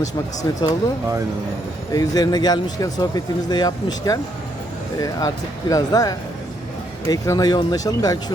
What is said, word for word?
Konuşmak kısmet oldu. Aynen öyle. E, üzerine gelmişken, sohbetimizi de yapmışken e, artık biraz daha ekrana yoğunlaşalım. Belki şu